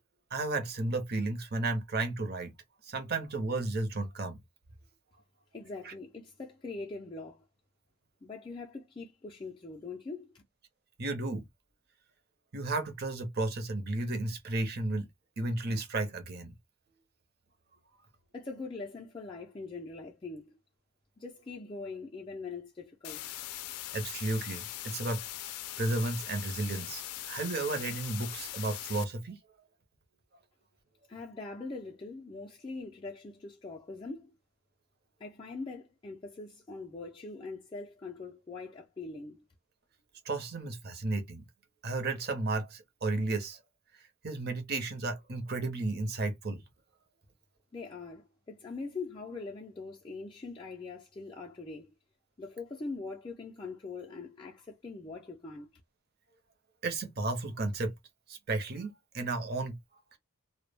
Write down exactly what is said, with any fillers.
I've had similar feelings when I'm trying to write. Sometimes the words just don't come. Exactly, it's that creative block. But you have to keep pushing through, don't you? You do. You have to trust the process and believe the inspiration will eventually strike again. It's a good lesson for life in general, I think. Just keep going even when it's difficult. Absolutely. It's about perseverance and resilience. Have you ever read any books about philosophy? I have dabbled a little, mostly introductions to Stoicism. I find that emphasis on virtue and self control quite appealing. Stoicism is fascinating. I have read some Marcus Aurelius. His meditations are incredibly insightful. They are. It's amazing how relevant those ancient ideas still are today. The focus on what you can control and accepting what you can't. It's a powerful concept, especially in our own